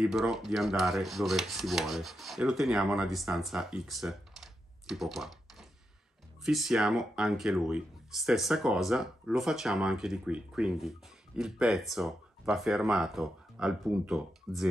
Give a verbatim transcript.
libero di andare dove si vuole e lo teniamo a una distanza X, tipo qua. Fissiamo anche lui. Stessa cosa lo facciamo anche di qui, quindi il pezzo va fermato al punto zero.